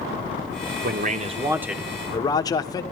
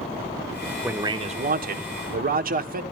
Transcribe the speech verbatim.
When rain is wanted, the Raja finished.